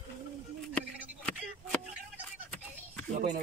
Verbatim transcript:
Apa ini?